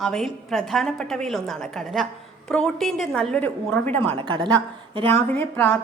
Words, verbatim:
അവയിൽ പ്രധാനപ്പെട്ടവയിലൊന്നാണ് കടല. പ്രോട്ടീൻ്റെ നല്ലൊരു ഉറവിടമാണ് കടല. രാവിലെ പ്രാ